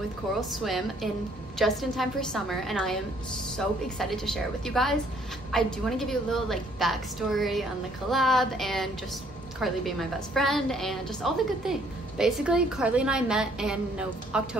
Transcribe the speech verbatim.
with Coral Swim in just in time for summer, and I am so excited to share it with you guys. I do want to give you a little like backstory on the collab and just Carly being my best friend and just all the good things. Basically, Carly and I met in no October